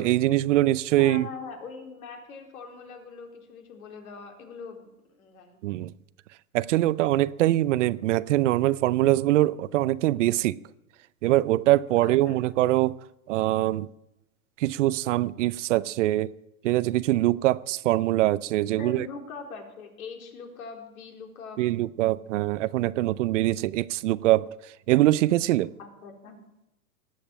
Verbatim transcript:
এই জিনিসগুলো নিশ্চয়ই। হ্যাঁ, হ্যাঁ, হ্যাঁ। ওই ম্যাথের ফর্মুলা গুলো কিছু, কিছু বলে দেওয়া এগুলো উম জানি। হুম, অ্যাকচুয়ালি ওটা অনেকটাই মানে ম্যাথের নর্মাল ফর্মুলাস গুলোর ওটা অনেকটাই বেসিক। এবার ওটার পরেও আচ্ছা। মনে করো আম, কিছু সাম ইফস আছে, ঠিক আছে, কিছু লুকআপস ফর্মুলা আছে হ্যাঁ, যেগুলো। লুকআপ আছে। H lookup, V lookup. P lookup, হ্যাঁ, এখন একটা নতুন বেরিয়েছে এক্স লুকআপ। এগুলো শিখেছিলে? আচ্ছা, আচ্ছা।